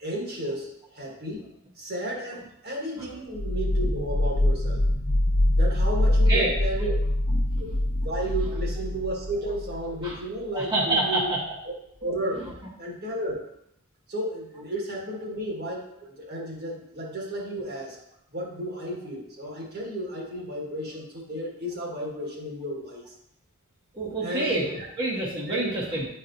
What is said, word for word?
anxious, happy, sad, and anything you need to know about yourself. That how much you can Okay. panic while listening to a certain sound which you know like give you horror and terror. So it's happened to me while and just like just like you asked, what do I feel? So I tell you, I feel vibration. So there is a vibration in your voice, O- and Okay, very interesting, very interesting.